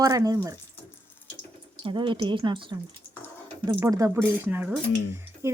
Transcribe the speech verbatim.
కూర అనేది మరి ఏదో ఎటు చేసిన అవసరం దబ్బుడు దబ్బుడు చేసినాడు.